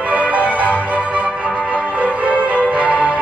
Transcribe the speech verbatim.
(no speech)